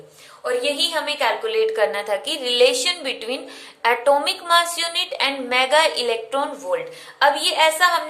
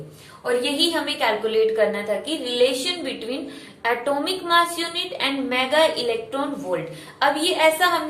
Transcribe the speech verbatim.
और यही हमें कैलकुलेट करना था कि relation between atomic mass unit and mega electron volt. अब ये ऐसा हमने